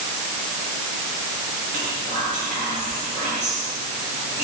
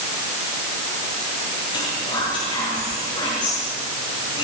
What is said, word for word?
What else? What?